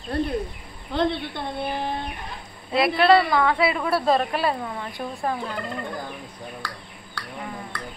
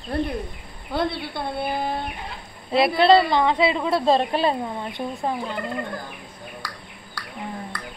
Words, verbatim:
ఎక్కడ మా సైడ్ కూడా దొరకలేదు మామ, చూసాం కానీ